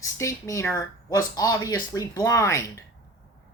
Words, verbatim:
Stinkmeaner was obviously blind.